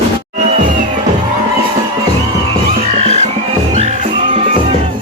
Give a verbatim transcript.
(no speech)